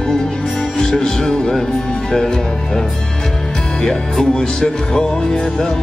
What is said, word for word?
Przeżyłem te lata, jak łyse konie dam